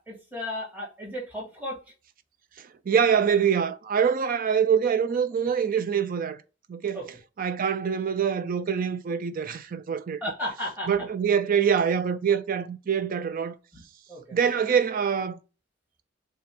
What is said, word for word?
It's uh, uh is it hopscotch? Yeah, yeah, maybe, yeah. I don't know. I, I told you I don't know, know the English name for that. Okay, Okay. I can't remember the local name for it either, unfortunately. But we have played, yeah, yeah. But we have played, played that a lot. Okay. Then again, uh,